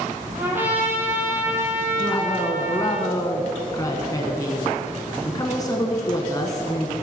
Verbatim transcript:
Bravo, bravo, cried Freddie Baby. I'm coming slowly towards us, and